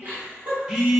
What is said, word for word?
(no speech)